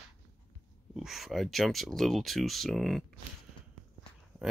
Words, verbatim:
Oof, I jumped a little too soon.